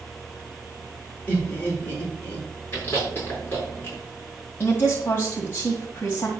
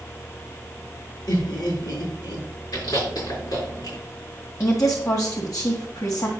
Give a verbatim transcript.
In this post to achieve preceptive